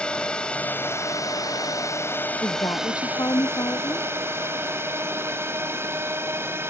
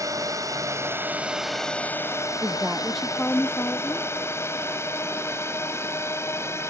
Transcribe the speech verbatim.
Is that what you call me quietly?